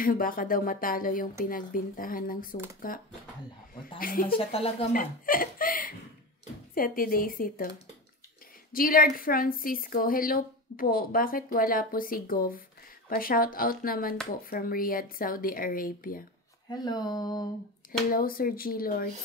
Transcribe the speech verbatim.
Baka daw matalo yung pinagbintahan ng suka. Hala, o talo man siya talaga man. Si Ate Daisy to. Gillard Francisco, hello po. Bakit wala po si Gov? Pa-shoutout naman po from Riyadh, Saudi Arabia. Hello. Hello, Sir Gillard.